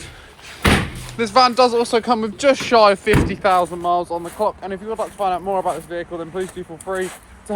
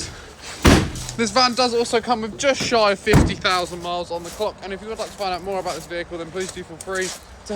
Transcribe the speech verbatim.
This van does also come with just shy of fifty thousand miles on the clock, and if you would like to find out more about this vehicle, then please do feel free